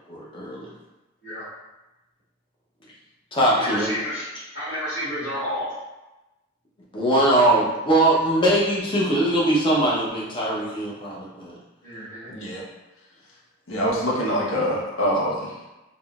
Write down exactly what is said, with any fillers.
or early. Yeah. Top two. How many receivers are off? One off. Well, maybe two, because it's going to be somebody with big Tyreek Hill probably. But. Mm-hmm. Yeah. Yeah, I was looking at like a, uh,